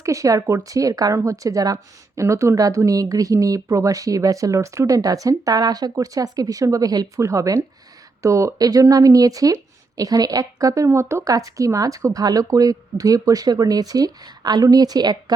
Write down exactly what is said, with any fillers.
আজকে শেয়ার করছি, এর কারণ হচ্ছে যারা নতুন রাঁধুনি, গৃহিণী, প্রবাসী, ব্যাচেলর, স্টুডেন্ট আছেন তারা আশা করছি আজকে ভীষণভাবে হেল্পফুল হবেন। তো এর জন্য আমি নিয়েছি এখানে এক কাপের মতো কাচকি মাছ, খুব ভালো করে ধুয়ে পরিষ্কার করে নিয়েছি। আলু নিয়েছি এক কাপ।